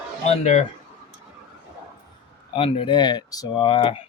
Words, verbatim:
under under that. So uh